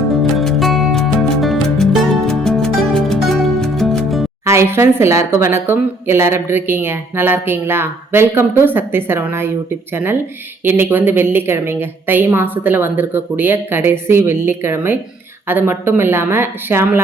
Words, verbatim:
Hi friends, எல்லாருக்கும் வணக்கம். எல்லாரும் எப்படி இருக்கீங்க? நல்லா இருக்கீங்களா? Welcome to Sakthi Saravana YouTube channel. இன்றைக்கி வந்து வெள்ளிக்கிழமைங்க, தை மாதத்தில் வந்திருக்கக்கூடிய கடைசி வெள்ளிக்கிழமை. அது மட்டும் இல்லாமல் ஷியாமலா